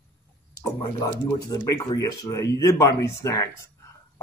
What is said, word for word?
Oh my God, you went to the bakery yesterday. You did buy me snacks.